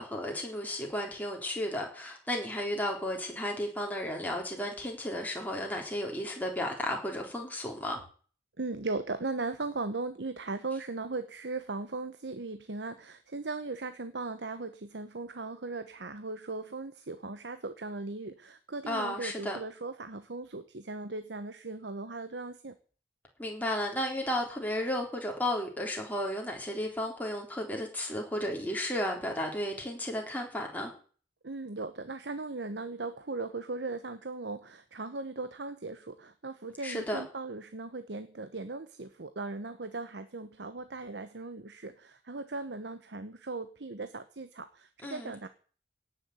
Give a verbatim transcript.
和庆祝习惯挺有趣的。那你还遇到过其他地方的人聊极端天气的时候，有哪些有意思的表达或者风俗吗？嗯，有的。那南方广东遇台风时呢，会吃防风鸡，寓意平安；新疆遇沙尘暴呢，大家会提前封窗、喝热茶，还会说“风起黄沙走”这样的俚语。各地呢哦，都有独特是的，的说法和风俗，体现了对自然的适应和文化的多样性。明白了。那遇到特别热或者暴雨的时候，有哪些地方会用特别的词或者仪式啊，表达对天气的看法呢？嗯，有的。那山东人呢，遇到酷热会说热得像蒸笼，常喝绿豆汤解暑。那福建人听是的，暴雨时呢，会点灯点灯祈福。老人呢，会教孩子用瓢或大雨来形容雨势，还会专门呢传授避雨的小技巧。这些表嗯。达。